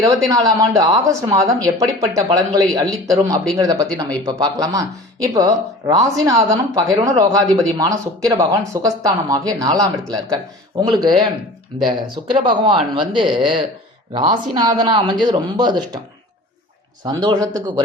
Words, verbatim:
இருபத்தி நாலாம் ஆண்டு ஆகஸ்ட் மாதம் எப்படிப்பட்ட பலன்களை அள்ளித்தரும் அப்படிங்கிறத பத்தி நம்ம இப்ப பார்க்கலாமா. இப்போ ராசிநாதனும் பகைருண ரோகாதிபதியுமான சுக்கிர பகவான் சுகஸ்தானமாகிய நாலாம் இடத்துல இருக்கார். உங்களுக்கு இந்த சுக்கிர பகவான் வந்து ராசிநாதனா அமைஞ்சது ரொம்ப அதிர்ஷ்டம். சந்தோஷத்துக்கு